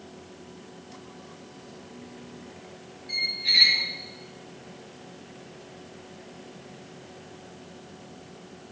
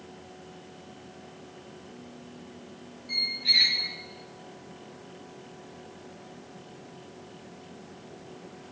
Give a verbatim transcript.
(no speech)